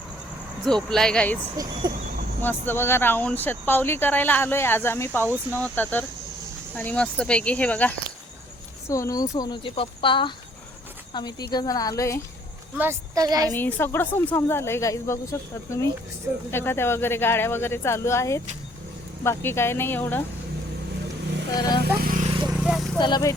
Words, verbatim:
झोपलाय गाईस. मस्त बघा राऊंड शतपावली करायला आलोय आज आम्ही, पाऊस नव्हता तर. आणि मस्तपैकी हे बघा सोनू, सोनूचे पप्पा, आम्ही तिघ जण आलोय मस्त. आणि सगळं सुमसम झालंय गाईस, बघू शकता तुम्ही. एखाद्या वगैरे गाड्या वगैरे चालू आहेत, बाकी काय नाही एवढं. तर चला भेट